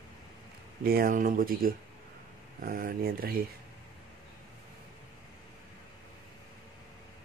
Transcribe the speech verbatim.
Ni yang nombor tiga. uh, Ni yang terakhir.